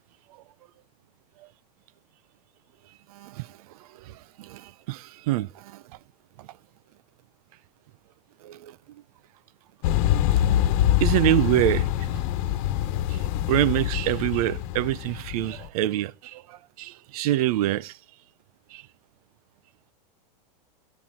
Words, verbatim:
Hmm. Isn't it weird? Rain makes everywhere everything feels heavier. Isn't it weird?